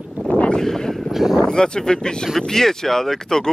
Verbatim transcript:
Znaczy wypić, wypijecie, ale kto go